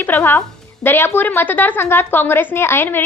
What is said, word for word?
प्रभाव. दर्यापूर मतदारसंघात काँग्रेसने ऐनवेळी